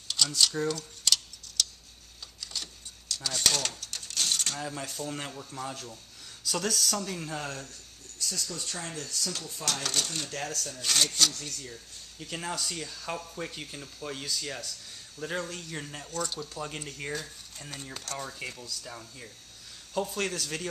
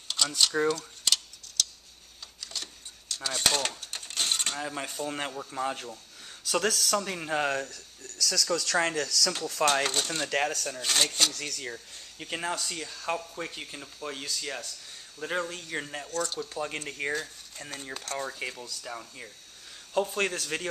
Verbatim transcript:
unscrew, and I pull. And I have my full network module. So this is something uh, Cisco's trying to simplify within the data centers, make things easier. You can now see how quick you can deploy U C S. Literally, your network would plug into here, and then your power cable's down here. Hopefully this video